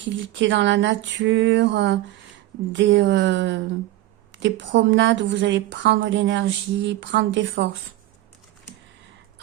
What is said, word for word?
activités dans la nature, euh, des, euh, des promenades où vous allez prendre l'énergie, prendre des forces.